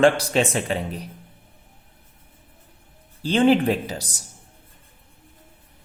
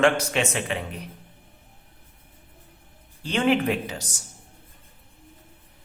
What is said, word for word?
Products कैसे करेंगे। Unit vectors,